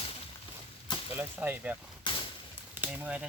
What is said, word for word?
ก็เลยใส่แบบไม่เมื่อยได้